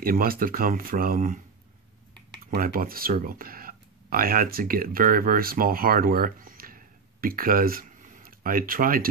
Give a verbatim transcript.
It must have come from when I bought the servo. I had to get very, very small hardware because I tried to